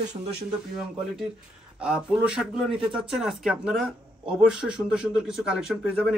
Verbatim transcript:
সুন্দর সুন্দর প্রিমিয়াম কোয়ালিটির পোলো শার্টগুলো নিতে চাচ্ছেন, আজকে আপনারা অবশ্যই সুন্দর সুন্দর কিছু কালেকশন পেয়ে যাবেন।